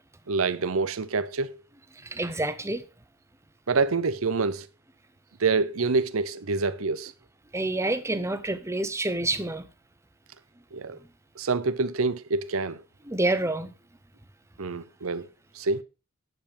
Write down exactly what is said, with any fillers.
like the motion capture. Exactly. But I think the humans, their uniqueness disappears. A I cannot replace charisma. Yeah. Some people think it can. They are wrong. Hmm. Well, see.